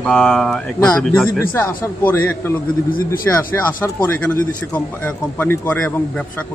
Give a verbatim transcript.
বা এক মাসের ভিসা ভিজিট ভিসা আসার পরে একটা লোক যদি ভিজিট ভিসা আসে আসার পরে এখানে যদি সে কোম্পানি করে এবং ব্যবসা